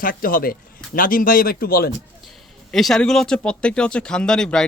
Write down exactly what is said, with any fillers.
থাকতে হবে। নাদিম ভাই এবার একটু বলেন। এই শাড়িগুলো হচ্ছে প্রত্যেকটা হচ্ছে খানদানি ব্রাইড